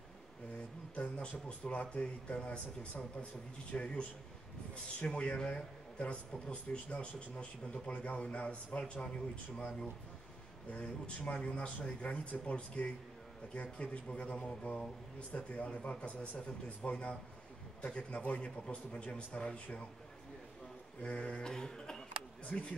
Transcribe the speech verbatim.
te nasze postulaty i ten A S F, jak sami Państwo widzicie, już wstrzymujemy. Teraz po prostu już dalsze czynności będą polegały na zwalczaniu i trzymaniu, utrzymaniu naszej granicy polskiej, tak jak kiedyś, bo wiadomo, bo niestety, ale walka z A S F-em to jest wojna. Tak jak na wojnie, po prostu będziemy starali się yy, zlikwidować